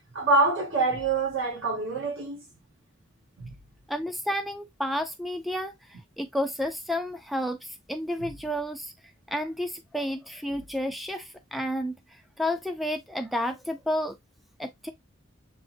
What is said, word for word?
about the careers and communities. Understanding past media ecosystem helps individuals anticipate future shifts and cultivate adaptable ethics.